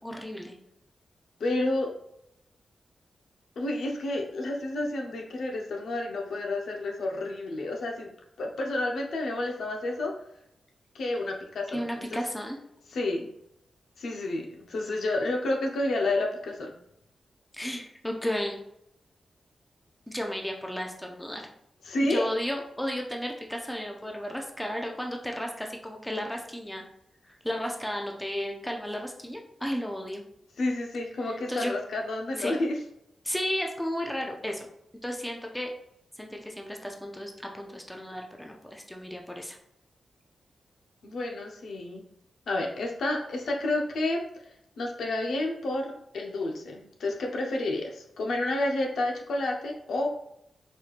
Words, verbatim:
horrible. Pero, uy, es que la sensación de querer estornudar y no poder hacerlo es horrible. O sea, si, personalmente me molesta más eso que una picazón. ¿Y una Entonces, picazón? sí, sí, sí. Entonces yo, yo creo que escogería la de la picazón. Ok, yo me iría por la de estornudar. Yo ¿Sí? odio, odio tener picazón y no poderme rascar, o cuando te rascas y como que la rasquiña, la rascada no te calma la rasquiña. Ay, lo odio. Sí, sí, sí, como que Entonces estás yo, rascando donde no sí, es. sí, es como muy raro eso. Entonces siento que sentir que siempre estás punto de- a punto de estornudar, pero no puedes, yo me iría por eso. Bueno, sí. A ver, esta, esta creo que nos pega bien por el dulce. Entonces, ¿qué preferirías? ¿Comer una galleta de chocolate o